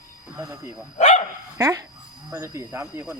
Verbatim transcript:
ไปจะสี่คนฮะไปจะสี่สามสี่คน